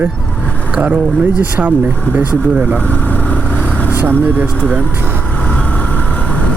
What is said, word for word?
কারণ এই যে সামনে, বেশি দূরে না, সামনে রেস্টুরেন্ট।